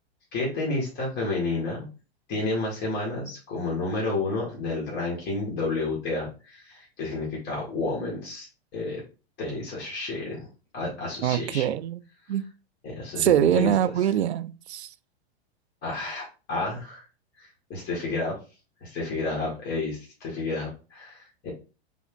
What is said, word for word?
¿Qué tenista femenina tiene más semanas como número uno del ranking W T A, que significa Women's eh, Tennis Association? A- Ok. Association. Eh, eso es en Serena tenistas. Williams. Ah, A. Steffi Graf. Steffi Graf. eh, Steffi Graf. eh,